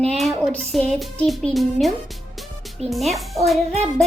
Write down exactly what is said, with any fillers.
പിന്നെ ഒരു സേഫ്റ്റി പിന്നും പിന്നെ ഒരു റബ്ബർ